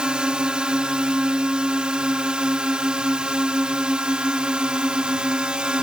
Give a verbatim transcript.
(no speech)